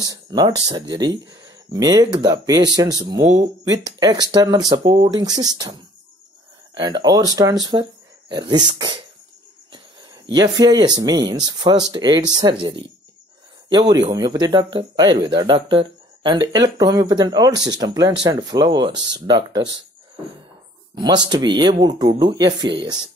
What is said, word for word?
not surgery, make the patients move with external supporting system. And O R stands for risk. F A S means first aid surgery. Every homeopathy doctor, Ayurveda doctor, and electrohomeopathy and all system plants and flowers doctors must be able to do F A S.